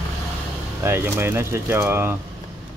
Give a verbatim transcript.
Đây, Giang My nó sẽ cho